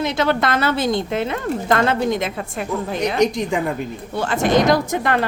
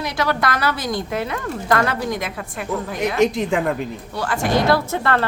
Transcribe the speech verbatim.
এটা আবার দানা বেনি, তাই না? দানা বেনি দেখাচ্ছে এখন ভাইয়া। এটি দানা বেনি। ও আচ্ছা, এটা হচ্ছে দানা